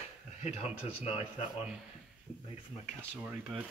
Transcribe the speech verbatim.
A headhunter's knife, that one, made from a cassowary bird.